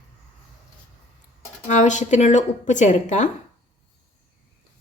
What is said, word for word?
ആവശ്യത്തിനുള്ള ഉപ്പ് ചേർക്കാം.